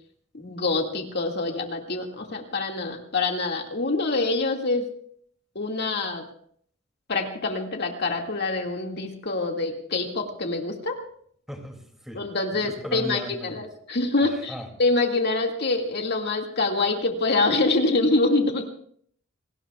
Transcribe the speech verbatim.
góticos o llamativos, o sea, para nada, para nada. Uno de ellos es una, prácticamente la carátula de un disco de K-pop que me gusta. Sí, Entonces te imaginarás, literalmente. Ajá. te imaginarás que es lo más kawaii que puede haber en el mundo.